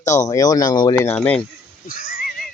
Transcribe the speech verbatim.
Ito, yun ang huli namin.